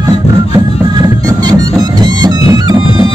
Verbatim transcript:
(no speech)